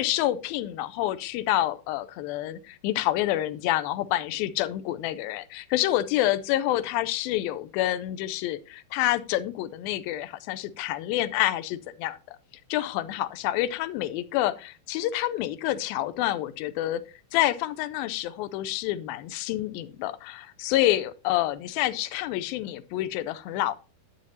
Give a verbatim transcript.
受聘，然后去到呃可能你讨厌的人家，然后帮你去整蛊那个人。可是我记得最后他是有跟就是他整蛊的那个人好像是谈恋爱还是怎样的，就很好笑，因为他每一个其实他每一个桥段，我觉得在放在那时候都是蛮新颖的，所以呃你现在看回去你也不会觉得很老。